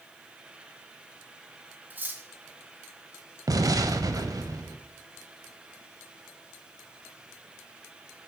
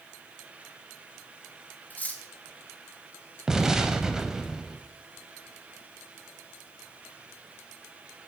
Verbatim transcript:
(no speech)